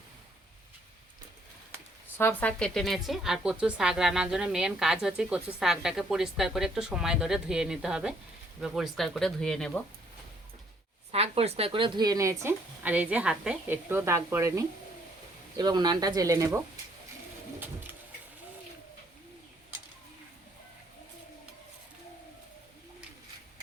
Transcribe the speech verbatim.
সব শাক কেটে নিয়েছি। আর কচু শাক রান্নার জন্য মেন কাজ হচ্ছে কচু শাকটাকে পরিষ্কার করে একটু সময় ধরে ধুয়ে নিতে হবে। এবার পরিষ্কার করে ধুয়ে নেব। শাক পরিষ্কার করে ধুয়ে নিয়েছি। আর এই যে হাতে একটু দাগ পড়েনি। এবং উনানটা জ্বেলে নেব।